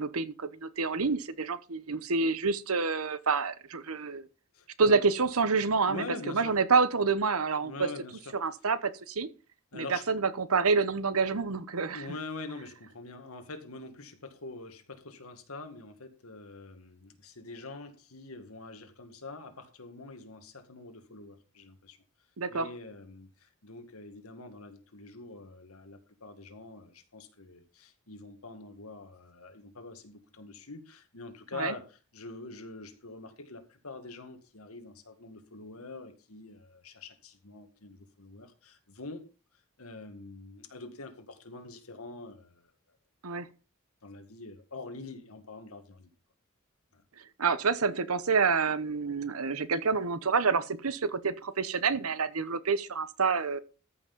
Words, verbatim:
développer une communauté en ligne? C'est des gens qui ou c'est juste, enfin, euh, je, je, je pose la question sans jugement, hein, ouais, mais parce que moi, j'en ai pas autour de moi. Alors, on ouais, poste ouais, tous sûr. sur Insta, pas de souci. Mais Alors, personne ne va comparer le nombre d'engagements, donc. Euh... Ouais, ouais, non, mais je comprends bien. En fait, moi non plus, je suis pas trop, je suis pas trop sur Insta, mais en fait, euh, c'est des gens qui vont agir comme ça à partir du moment où ils ont un certain nombre de followers, j'ai l'impression. D'accord. Et euh, donc, euh, évidemment, dans la vie de tous les jours, euh, la, la plupart des gens, euh, je pense que ils vont pas en avoir, euh, ils vont pas passer beaucoup de temps dessus. Mais en tout cas, ouais. je, je, je peux remarquer que la plupart des gens qui arrivent à un certain nombre de followers et qui euh, cherchent activement à obtenir de nouveaux followers vont Euh, adopter un comportement différent euh, ouais. dans la vie euh, hors ligne et en parlant de leur vie en ligne. Alors, tu vois, ça me fait penser à... Euh, j'ai quelqu'un dans mon entourage, alors c'est plus le côté professionnel, mais elle a développé sur Insta euh,